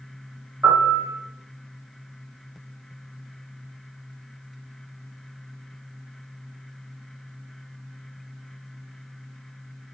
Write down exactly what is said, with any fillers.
(no speech)